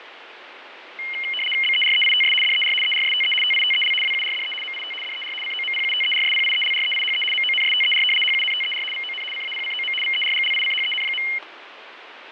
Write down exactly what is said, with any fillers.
(no speech)